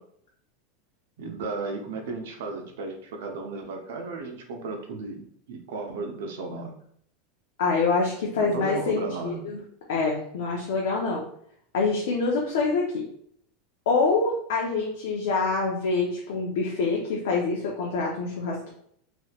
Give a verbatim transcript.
E daí, como é que a gente faz? A gente pede para cada um levar a carne ou a gente compra tudo e, e cobra do pessoal na hora? Ah, eu acho que Não tem faz mais problema comprar na hora. sentido. É, não acho legal não. A gente tem duas opções aqui. Ou a gente já vê, tipo, um buffet que faz isso, eu contrato um churrasqueiro